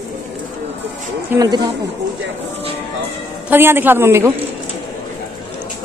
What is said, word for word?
ये मंदिर यहाँ पे, यहाँ दिखला दो मम्मी को।